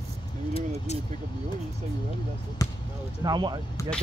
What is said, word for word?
And you're doing the junior pickup in the order. You say you're ready, that's it. No, it's no, I'm, yeah,